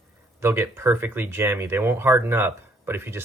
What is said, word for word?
they'll get perfectly jammy. They won't harden up, but if you just